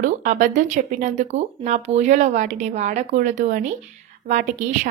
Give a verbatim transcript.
ఇప్పుడు అబద్ధం చెప్పినందుకు నా పూజలో వాటిని వాడకూడదు అని వాటికి